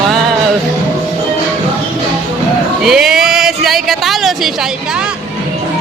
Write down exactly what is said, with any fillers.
Wow. Yes, si Shaika talo, si Shaika.